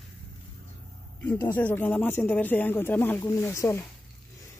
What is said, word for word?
Entonces lo que andamos haciendo es ver si ya encontramos algún niño solo.